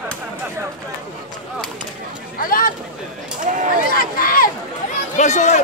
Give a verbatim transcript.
Allez, allez, allez,